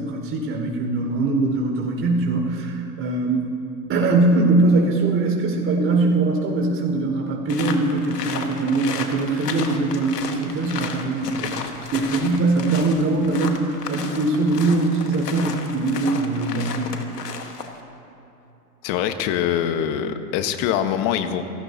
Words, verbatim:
pratique avec le un nombre de, de requêtes, tu vois. Euh, du coup, je me pose la question de est-ce que c'est pas gratuit pour l'instant, parce que ça ne deviendra pas payant au niveau de ça permet vraiment d'avoir la disposition de nouveaux utilisateurs. C'est vrai que est-ce qu'à un moment ils vont